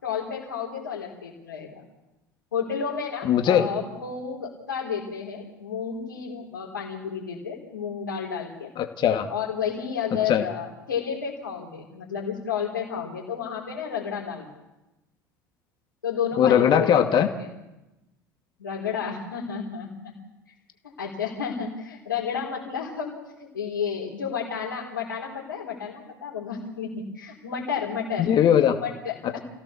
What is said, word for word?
Stall पे खाओगे तो अलग टेस्ट रहेगा। होटलों में ना मुझे अ, मूंग का देते हैं, मूंग की अ, पानी पूरी देते हैं, मूंग दाल डाल के। अच्छा और वही अच्छा अगर अ, ठेले पे खाओगे, मतलब स्टॉल पे खाओगे, तो वहां पे ना रगड़ा डालते हैं। तो दोनों वो पानी रगड़ा पूरी क्या अलग होता है? रहते हैं। रगड़ा अच्छा रगड़ा मतलब ये जो वटाना, वटाना पता है, वटाना पता होगा कि नहीं? मटर, मटर, ये भी बता। मटर